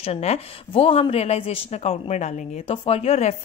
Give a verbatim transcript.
है वो हम रियलाइजेशन अकाउंट में डालेंगे। तो फॉर योर रेफरेंस